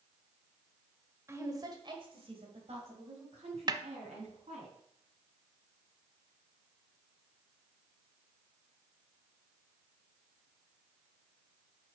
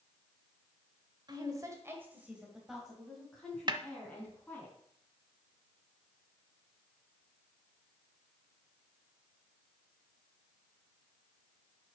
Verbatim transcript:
I am in such ecstasies at the thoughts of a little country air and quiet.